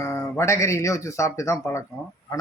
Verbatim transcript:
வடகரியிலே வச்சு சாப்பிட்டு தான் பழக்கம். ஆனால்